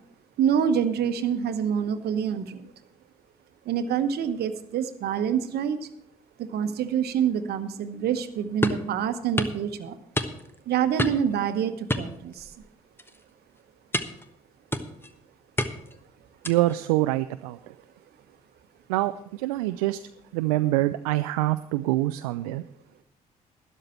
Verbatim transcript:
No generation has a monopoly on truth. When a country gets this balance right, the constitution becomes a bridge between the past and the future rather than a barrier to progress. You are so right about it. Now, you know, I just remembered I have to go somewhere.